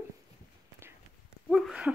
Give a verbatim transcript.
Woo.